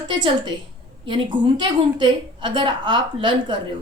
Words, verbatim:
चलते चलते यानी घूमते घूमते अगर आप लर्न कर रहे हो